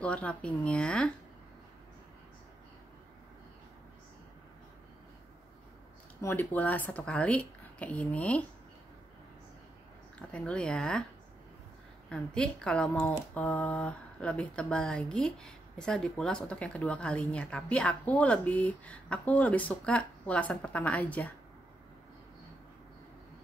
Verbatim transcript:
warna pinknya. Mau dipulas satu kali kayak gini. Ratain dulu ya. Nanti kalau mau uh, lebih tebal lagi bisa dipulas untuk yang kedua kalinya. Tapi aku lebih aku lebih suka pulasan pertama aja.